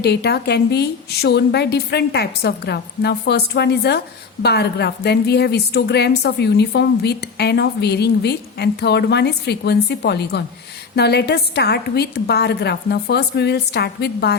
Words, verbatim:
data can be shown by different types of graph. Now first one is a bar graph. Then we have histograms of uniform width and of varying width. And third one is frequency polygon. Now let us start with bar graph. Now first we will start with bar